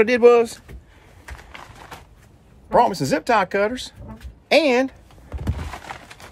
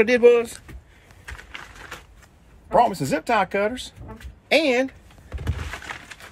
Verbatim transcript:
I did was brought me some zip tie cutters and